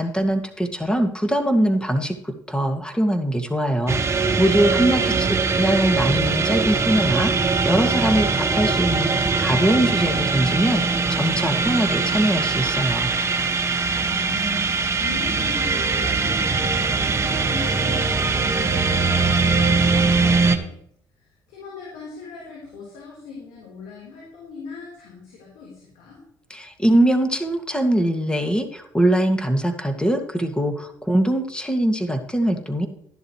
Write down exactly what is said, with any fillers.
간단한 투표처럼 부담 없는 방식부터 활용하는 게 좋아요. 모두 한마디씩 그냥 나누는 짧은 코너나 여러 사람이 답할 수 있는 가벼운 주제를 던지면 점차 편하게 참여할 수 있어요. 팀원들 간 신뢰를 더 쌓을 수 있는 온라인 활동이나 장치가 또 있을까? 익명 칭찬 릴레이, 온라인 감사 카드, 그리고 공동 챌린지 같은 활동이